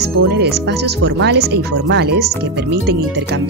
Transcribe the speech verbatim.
Dispone de espacios formales e informales que permiten intercambiar